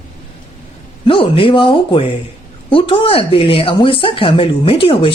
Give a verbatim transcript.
လို့နေပါဦးကွယ်ဦးထုံးအသေးလင်အမွေဆက်ခံမဲ့လူမင်းတယောက်ပဲ